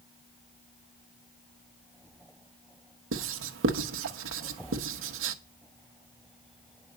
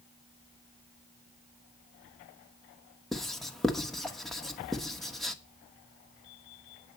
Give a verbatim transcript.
(no speech)